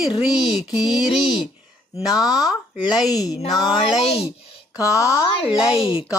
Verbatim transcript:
ரீ கீரி நாளை நாளை காலை